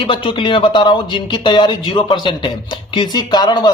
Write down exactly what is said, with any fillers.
बच्चों के लिए मैं बता रहा हूं जिनकी तैयारी जीरो परसेंट है, किसी कारणवश